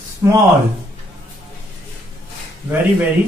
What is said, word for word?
small, very very